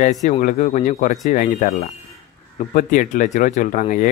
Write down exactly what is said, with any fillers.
பேசி உங்களுக்கு கொஞ்சம் குறைச்சி வாங்கி தரலாம். முப்பத்தி எட்டு லட்ச ரூபா சொல்கிறாங்க.